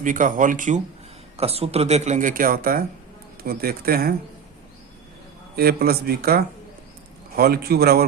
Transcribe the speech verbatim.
B का whole Q का सूत्र देख लेंगे क्या होता है। तो देखते हैं, ए प्लस बी का होल क्यू बराबर